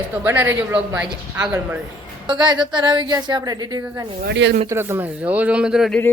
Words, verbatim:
તો બના રહેજો બ્લોગમાં આજે આગળ મળે. તો ગાઈસ અત્યારે આવી ગયા છે આપણે ડીડી કાકાની વાડીએ. મિત્રો તમે જોવો છો મિત્રો ડીડી